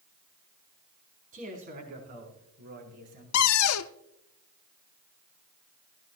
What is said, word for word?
Tears for Underho, roared the assembly.